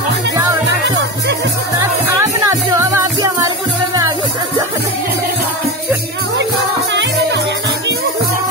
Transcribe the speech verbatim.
जाओ नाचो, आप नाचो, अब आप भी हमारे ग्रुप में आ गए।